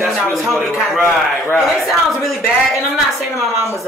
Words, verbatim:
That's when I was really hungry kind of right, thing. Right, right. And it sounds really bad, and I'm not saying that my mom was